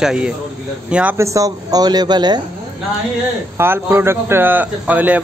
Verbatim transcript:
चाहिए। यहाँ पे सब अवेलेबल है, ऑल प्रोडक्ट अवेलेबल